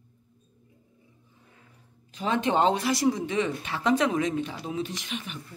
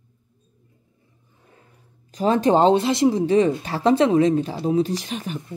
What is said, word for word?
저한테 와우 사신 분들 다 깜짝 놀랍니다. 너무 든실하다고.